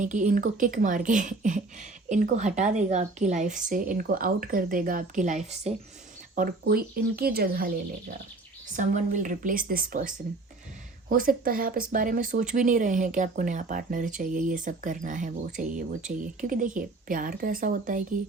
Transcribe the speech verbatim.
कि इनको किक मार के इनको हटा देगा आपकी लाइफ से, इनको आउट कर देगा आपकी लाइफ से और कोई इनकी जगह ले लेगा। Someone will replace this person. हो सकता है आप इस बारे में सोच भी नहीं रहे हैं कि आपको नया पार्टनर चाहिए, ये सब करना है, वो चाहिए वो चाहिए। क्योंकि देखिए प्यार तो ऐसा होता है कि